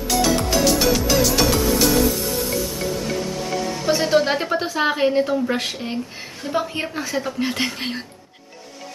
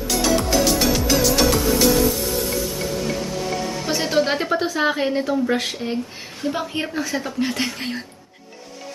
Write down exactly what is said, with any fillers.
Kasi ito, dati pa to sa akin, itong brush egg. Di ba ang hirap ng setup natin ngayon?